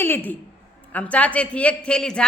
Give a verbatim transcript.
લીધી. આમ ચાચેથી એક થેલી